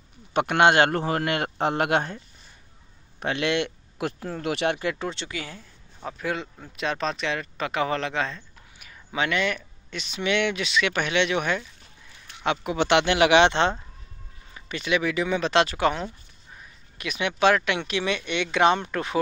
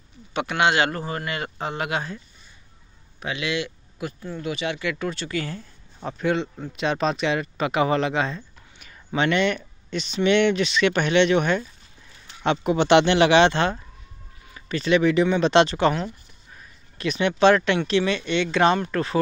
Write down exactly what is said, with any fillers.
पकना चालू होने लगा है। पहले कुछ दो चार कैरेट टूट चुकी हैं और फिर चार पांच कैरेट पका हुआ लगा है। मैंने इसमें जिसके पहले जो है आपको बताने लगाया था, पिछले वीडियो में बता चुका हूँ कि इसमें पर टंकी में एक ग्राम टू